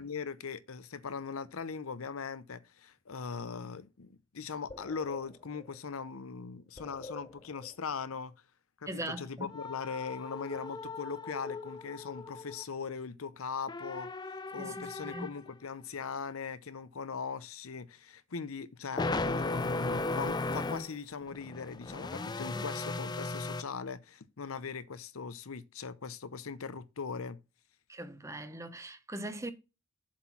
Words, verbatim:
straniero che eh, stai parlando un'altra lingua, ovviamente, eh, diciamo, a loro comunque suona, mm, suona, suona un pochino strano, capito? Cioè ti può Esatto. parlare in una maniera molto colloquiale con, che ne so, un professore o il tuo capo Sì, o sì, persone sì. comunque più anziane che non conosci. Quindi, cioè, fa, fa quasi, diciamo, ridere, diciamo, capito? In questo contesto sociale non avere questo switch, questo, questo interruttore. Che bello. Cos'è